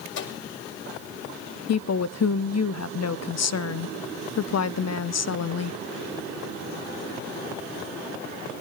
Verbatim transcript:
"People with whom you have no concern," replied the man sullenly.